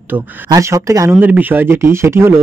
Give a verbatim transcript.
আর সব থেকে আনন্দের বিষয় যেটি সেটি হলো